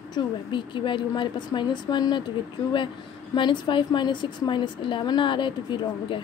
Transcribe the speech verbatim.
True है। B की value हमारे पास माइनस वन है तो ये ट्रू है। Minus five minus six minus eleven आ रहा है तो ये रॉन्ग है।